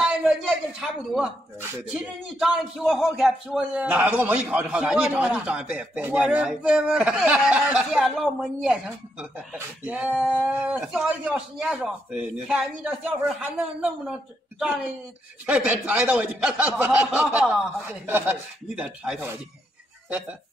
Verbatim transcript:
三个年纪差不多。对对对。其实你长得比我好看，比我那我们一看就好看，你长得你长得白白我是白白显老么年轻。这小一条十年少。对。看你这小伙还能能不能长得？再再拆到我去了。对对对。你再拆到我去。